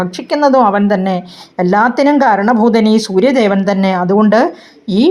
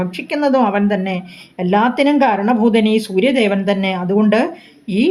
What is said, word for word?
ഭക്ഷിക്കുന്നതും അവൻ തന്നെ. എല്ലാത്തിനും കാരണഭൂതൻ ഈ സൂര്യദേവൻ തന്നെ. അതുകൊണ്ട് ഈ